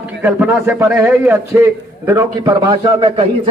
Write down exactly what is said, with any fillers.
की कल्पना से परे है। ये अच्छे दिनों की परिभाषा में कहीं से